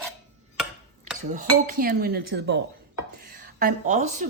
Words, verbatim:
So the whole can went into the bowl. I'm also